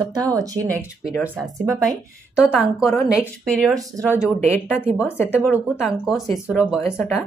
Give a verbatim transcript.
सप्ताह अच्छी next periods आसीबा पई तो तांकर नेक्स्ट पीरियड्स रो जो डेट टा थिबो सेते बेलकु तांको शिशुर बयसटा